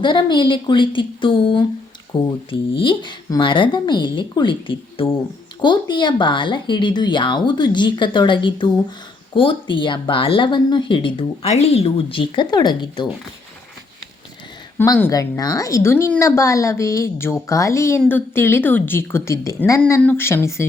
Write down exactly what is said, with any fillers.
ಅದರ ಮೇಲೆ ಕುಳಿತಿತ್ತು. ಕೋತಿ ಮರದ ಮೇಲೆ ಕುಳಿತಿತ್ತು. ಕೋತಿಯ ಬಾಲ ಹಿಡಿದು ಯಾವುದು ಜೀಕತೊಡಗಿತು? ಕೋತಿಯ ಬಾಲವನ್ನು ಹಿಡಿದು ಅಳಿಲು ಜೀಕತೊಡಗಿತು. ಮಂಗಣ್ಣ, ಇದು ನಿನ್ನ ಬಾಲವೇ? ಜೋಕಾಲಿ ಎಂದು ತಿಳಿದು ಜೀಕುತ್ತಿದ್ದೆ, ನನ್ನನ್ನು ಕ್ಷಮಿಸಿ